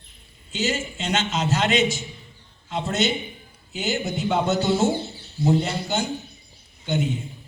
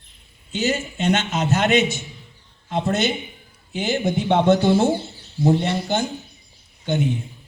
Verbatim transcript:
એ એના આધારે જ આપણે એ બધી બાબતોનું મૂલ્યાંકન કરીએ.